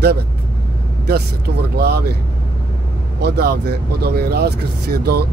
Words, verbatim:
devet, deset uvrh glavi odavde, od ove raskrsnice do